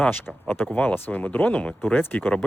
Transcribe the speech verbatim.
Пташка атакувала своїми дронами турецький корабель